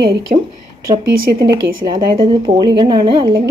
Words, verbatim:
ആയിരിക്കും ട്രപ്പീസിയത്തിൻ്റെ കേസിൽ. അതായത് അത് പോളിഗൺ ആണ് അല്ലെങ്കിൽ